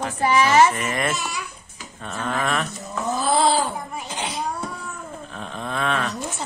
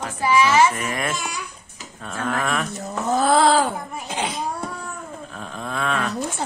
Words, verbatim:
Pakai sosis. Sama inyong. Sama inyong.